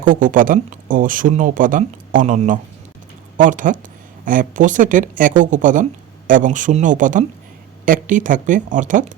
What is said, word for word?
একক উপাদান ও শূন্য উপাদান অনন্য, অর্থাৎ পোসেটের একক উপাদান এবং শূন্য উপাদান একটি থাকবে, অর্থাৎ